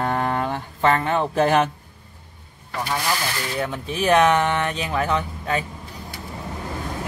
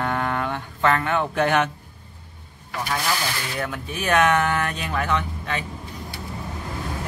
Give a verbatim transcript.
à, khoan nó ok hơn. Còn hai hốc này thì mình chỉ uh, dán lại thôi. Đây